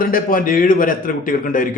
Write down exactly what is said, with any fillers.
പന്ത്രണ്ട് പോയിന്റ് ഏഴ് വരെ എത്ര കുട്ടികൾക്ക് ഉണ്ടായിരിക്കും?